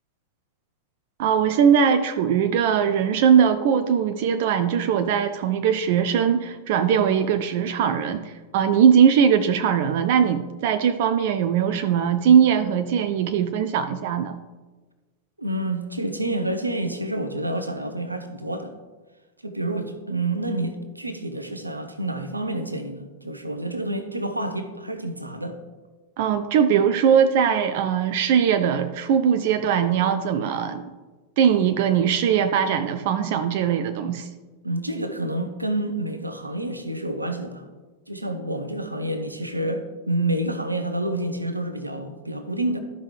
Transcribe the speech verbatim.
啊，我现在处于一个人生的过渡阶段，就是我在从一个学生转变为一个职场人。呃，你已经是一个职场人了，那你在这方面有没有什么经验和建议可以分享一下呢？嗯，就比如说在呃事业的初步阶段，你要怎么定一个你事业发展的方向这类的东西？